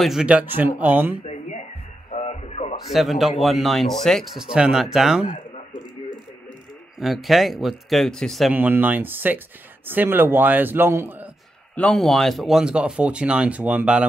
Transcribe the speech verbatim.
Noise reduction on seven point one nine six. Let's turn that down. Okay, we'll go to seven one nine six. Similar wires, long long wires, but one's got a forty-nine to one balance.